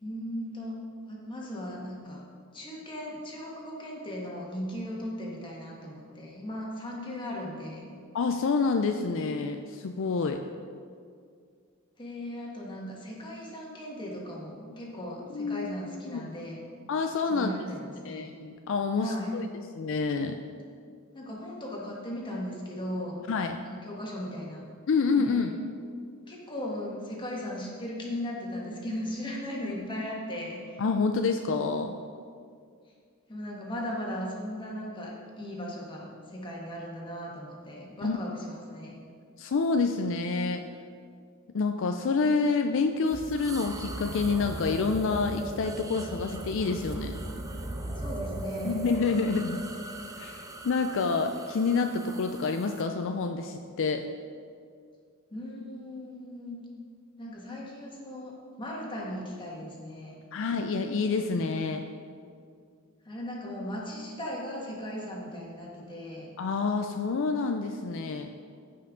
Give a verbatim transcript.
うーんと、あまずはなんか、中堅中国語検定のに級を取ってみたいなと思って、今さん級あるんで、あ、そうなんですね。すごい。で、あとなんか世界遺産検定とかも結構世界遺産好きなんで、あ、そう気になんですなってますね。ね。あ、面白はい。いですね。なんか本とか買ってみたんですけど、はい。なんか教科書みたいな。うんうんうで、ん。結構世界遺産知ってる気になってたんですけど、知らないのいっぱいあって、あ、本当ですか？でもなんかまだまだそんななんかいい場所が世界にあるんだなと思ってワクワクしますね。そうですね。なんか、それ、勉強するのをきっかけになんかいろんな行きたいところ探せていいですよね。そうですね。なんか、気になったところとかありますか？その本で知って。うーん。なんか最近はそのマルタに行きたいですね。ああ、いや、いいですね。あれなんかもう街自体が世界遺産みたいになってて、ああ、そうなんですね。